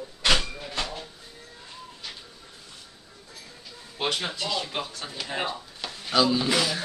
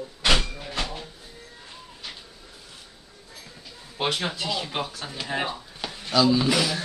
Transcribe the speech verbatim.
Why do you have tissue box on your head? Um.